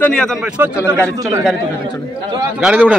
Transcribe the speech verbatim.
নিয়ে যান ভাই, চলেন গাড়ি চলেন গাড়িতে উঠেন, চলেন গাড়িতে উঠেন।